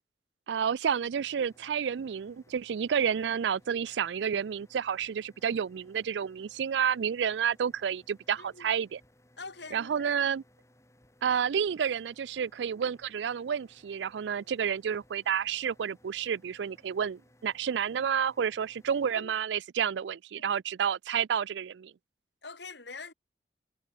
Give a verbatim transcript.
啊，我想的就是猜人名，就是一个人呢脑子里想一个人名，最好是就是比较有名的这种明星啊、名人啊都可以，就比较好猜一点。OK 然后 OK，呢，呃，另一个人呢就是可以问各种各样的问题，然后呢，这个人就是回答是或者不是，比如说你可以问男是男的吗，或者说是中国人吗，类似这样的问题，然后直到猜到这个人名。OK，没问题。